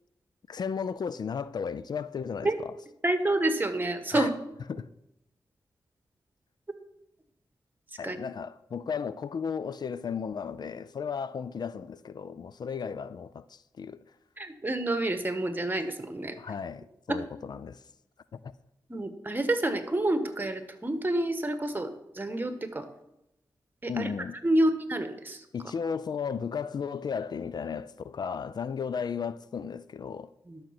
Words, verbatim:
専門のコーチに習った方がいいに決まってるじゃないですか。絶対そうですよね。そう。はい、なんか僕はもう国語を教える専門なので、それは本気出すんですけど、もうそれ以外はノータッチっていう。運動を見る専門じゃないですもんね。はい、そういうことなんです。うん、あれですよね、顧問とかやると本当にそれこそ残業っていうか、え、うん、あれは残業になるんですか？一応その部活動手当みたいなやつとか残業代はつくんですけど、うん